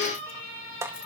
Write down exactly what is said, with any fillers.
(no speech)